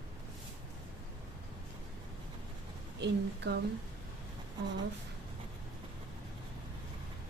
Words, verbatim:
income of